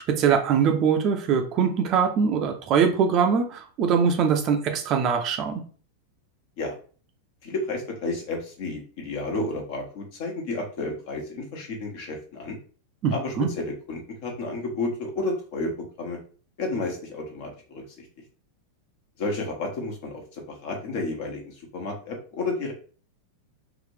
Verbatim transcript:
Spezielle Angebote für Kundenkarten oder Treueprogramme oder muss man das dann extra nachschauen? Ja, viele Preisvergleichs-Apps wie Idealo oder Barfood zeigen die aktuellen Preise in verschiedenen Geschäften an, aber Mhm. spezielle Kundenkartenangebote oder Treueprogramme werden meist nicht automatisch berücksichtigt. Solche Rabatte muss man oft separat in der jeweiligen Supermarkt-App oder direkt